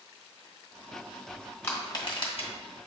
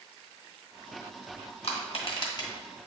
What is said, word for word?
(no speech)